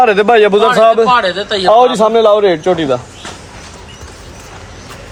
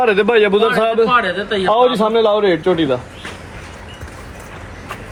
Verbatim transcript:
ਭਾੜੇ ਤੇ ਭਾਈ ਅਬੂਦਰ ਸਾਹਿਬ, ਭਾੜੇ ਤੇ ਤੈਯਬ ਆਓ ਜੀ ਸਾਹਮਣੇ ਲਾਓ ਰੇਟ ਝੋਟੀ ਦਾ।